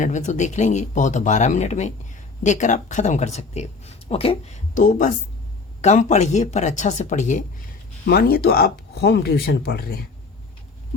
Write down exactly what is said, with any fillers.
Minute में तो देख लेंगे, बहुत बारह मिनट में देखकर आप ख़त्म कर सकते हो। ओके, तो बस कम पढ़िए पर अच्छा से पढ़िए। मानिए तो आप होम ट्यूशन पढ़ रहे हैं,